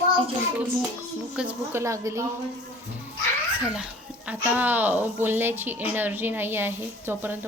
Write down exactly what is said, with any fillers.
भूकच भूक लागली. चला आता बोलण्याची एनर्जी नाही आहे, जोपर्यंत